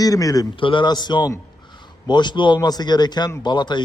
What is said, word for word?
bir milim tolerasyon boşluğu olması gereken balatayı